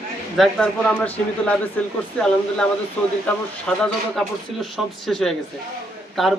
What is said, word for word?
যাক, তারপর আমরা সীমিত লাভে সেল করছি। আলহামদুলিল্লাহ আমাদের সৌদির কাপড় সাদা যত কাপড় ছিল সব শেষ হয়ে গেছে। তার